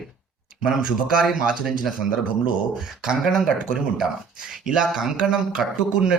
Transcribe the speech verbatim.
మనం శుభకార్యం ఆచరించిన సందర్భంలో కంకణం కట్టుకొని ఉంటాం. ఇలా కంకణం కట్టుకున్న